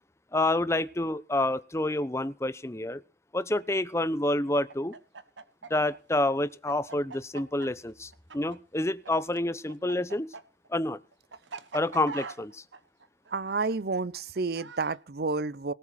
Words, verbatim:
Uh, I would like to uh, throw you one question here. What's your take on World War Two, that uh, which offered the simple lessons? You know, is it offering a simple lessons or not, or a complex ones? I won't say that World War